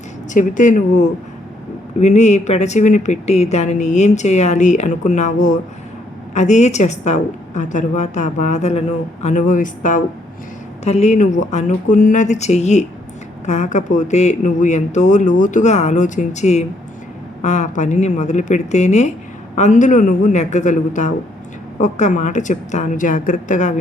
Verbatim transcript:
చెబితే నువ్వు విని పెడచెవిని పెట్టి దానిని ఏం చేయాలి అనుకున్నావో అదే చేస్తావు. ఆ తరువాత ఆ బాధలను అనుభవిస్తావు. తల్లి, నువ్వు అనుకున్నది చెయ్యి. కాకపోతే నువ్వు ఎంతో లోతుగా ఆలోచించి ఆ పనిని మొదలు పెడితేనే అందులో నువ్వు నెగ్గగలుగుతావు. ఒక్క మాట చెప్తాను, జాగ్రత్తగా